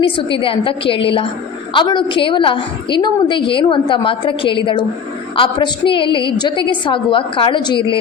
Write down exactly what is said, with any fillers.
ಅನಿಸುತ್ತಿದೆ ಅಂತ ಕೇಳಲಿಲ್ಲ. ಅವಳು ಕೇವಲ ಇನ್ನು ಮುಂದೆ ಏನು ಅಂತ ಮಾತ್ರ ಕೇಳಿದಳು. ಆ ಪ್ರಶ್ನೆಯಲ್ಲಿ ಜೊತೆಗೆ ಸಾಗುವ ಕಾಳಜಿ ಇರಲಿಲ್ಲ.